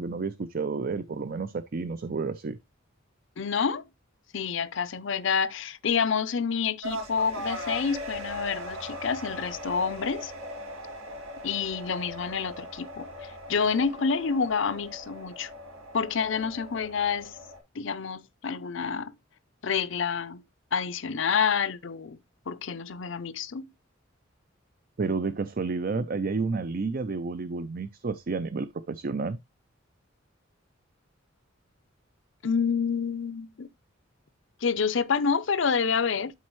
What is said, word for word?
Yo no había escuchado de él, por lo menos aquí no se juega así. ¿No? Sí, acá se juega, digamos, en mi equipo de seis pueden haber dos chicas, el resto hombres, y lo mismo en el otro equipo. Yo en el colegio jugaba mixto mucho, porque allá no se juega, es, digamos, alguna regla adicional o por qué no se juega mixto. Pero de casualidad, allá hay una liga de voleibol mixto así a nivel profesional. Mm, que yo sepa, no, pero debe haber.